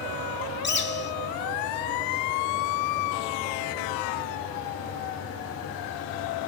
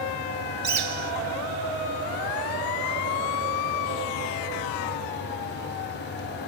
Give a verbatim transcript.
(no speech)